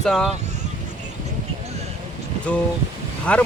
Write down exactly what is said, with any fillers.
चा जो भार